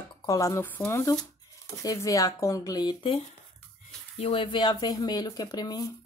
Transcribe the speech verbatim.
colar no fundo, E V A com glitter e o E V A vermelho, que é pra mim